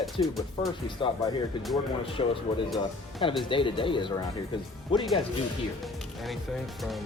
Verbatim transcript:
Too, but first we stopped by here because Jordan wants to show us what his uh, kind of his day to day is around here. Because what do you guys do here? Anything from